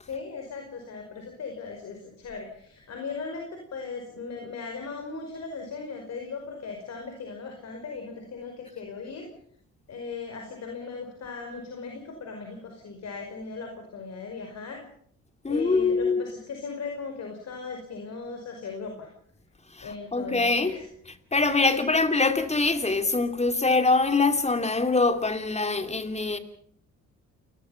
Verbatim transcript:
Sí, exacto, o sea, por eso te digo, es, es chévere. A mí realmente, pues, me, me ha llamado mucho la atención, yo te digo, porque he estado investigando bastante y es un destino al que quiero ir. Eh, así también me gusta mucho México, pero a México sí ya he tenido la oportunidad de viajar. Eh, lo que pasa es que siempre como que he buscado destinos hacia Europa. Ok, Entonces, pero mira que por ejemplo lo que tú dices, un crucero en la zona de Europa, en la, en el